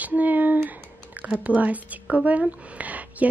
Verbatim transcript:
такая пластиковая. Я